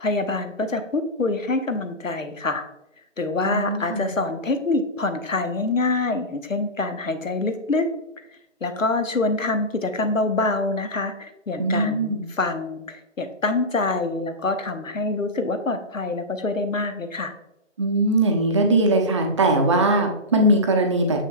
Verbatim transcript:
พยาบาลก็จะพูดคุยให้กำลังใจค่ะหรือว่าอ๋อาจจะอสอนเทคนิคผ่อนคลายง่ายๆอย่างเช่นการหายใจลึกๆแล้วก็ชวนทำกิจกรรมเบาๆนะคะอย่างอืการมฟังอย่างตั้งใจแล้วก็ทำให้รู้สึกว่าปลอดภัยแล้วก็ช่วยได้มากเลยค่ะ อืมอย่างนี้ก็ดีเลยค่ะแต่ว่ามันมีกรณีแบบ